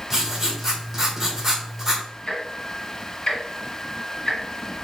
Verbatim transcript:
(no speech)